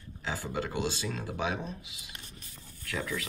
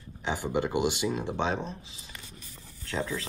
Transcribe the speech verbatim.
Alphabetical listing of the Bibles, chapters